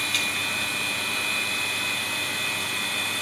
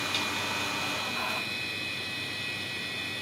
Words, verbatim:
(no speech)